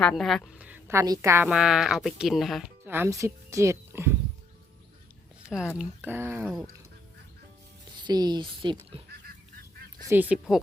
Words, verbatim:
ทันนะคะทานอีกามาเอาไปกินนะคะสามสิบเจ็ดสามเก้าสี่สิบสี่สิบหก